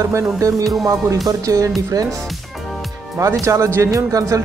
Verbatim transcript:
Requirement ఉంటే మీరు మాకు రిఫర్ చేయండి ఫ్రెండ్స్. మాది చాలా జెన్యూన్ కన్సల్ట్